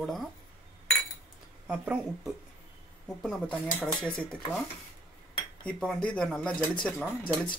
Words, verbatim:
Soda அப்புறம் உப்பு உப்பு நம்ம தனியாக கடைசியாக சேர்த்துக்கலாம். இப்போ வந்து இதை நல்லா ஜலிச்சிடலாம். ஜலிச்சு